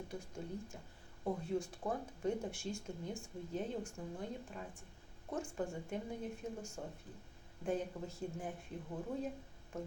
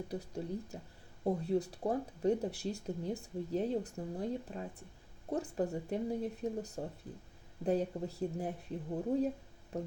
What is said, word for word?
століття Ог'юст Конт видав шість томів своєї основної праці «Курс позитивної філософії», де як вихідне фігурує